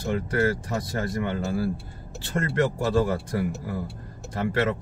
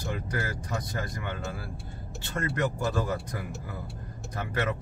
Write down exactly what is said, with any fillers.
절대 타치하지 말라는 철벽과도 같은 어, 담벼락